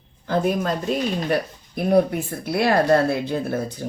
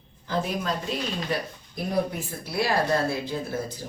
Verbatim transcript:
அதே மாதிரி இந்த இன்னொரு பீஸ் இருக்கு இல்லையா, அதை அந்த எட்ஜ் இதில் வச்சுருங்க.